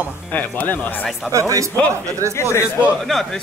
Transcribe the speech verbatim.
É, bola é nossa. Mas tá bom. É três pontos? É três pontos? Não, três